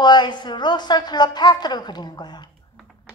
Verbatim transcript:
와이스로 서큘러 파스를 그리는 거예요.